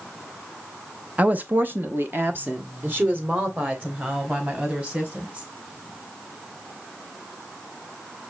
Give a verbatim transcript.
I was fortunately absent, and she was mollified somehow by my other assistants.